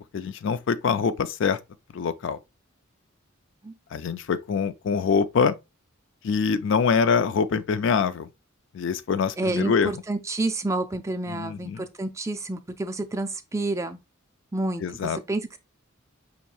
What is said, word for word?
Porque a gente não foi com a roupa certa para o local. A gente foi com com roupa que não era roupa impermeável. E esse foi o nosso É primeiro erro. importantíssimo a roupa impermeável, Uhum. importantíssimo, porque você transpira muito. Você Exato. pensa que